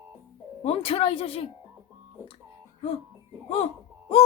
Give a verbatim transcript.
멈춰라 이 자식. 어? 어?